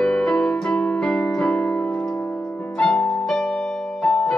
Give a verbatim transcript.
(no speech)